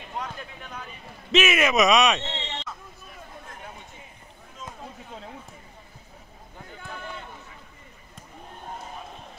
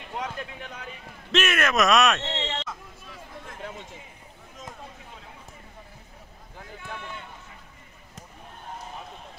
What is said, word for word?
Foarte bine, Lari! Bine, bă, hai!